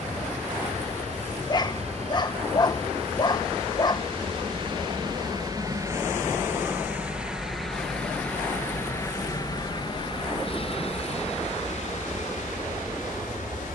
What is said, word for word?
(no speech)